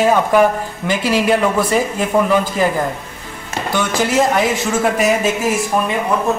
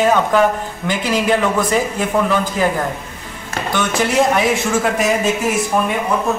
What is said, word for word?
आपका make in India लोगो से ये फ़ोन लॉन्च किया गया है। तो चलिए आइए शुरू करते हैं, देखते हैं इस फ़ोन में और